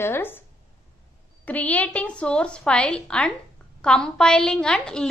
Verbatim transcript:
creating source file and compiling and